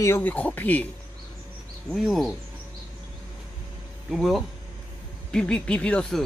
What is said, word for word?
여기 커피, 우유, 이거 뭐야? 비비 비비더스.